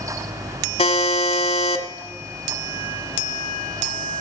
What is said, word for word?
(no speech)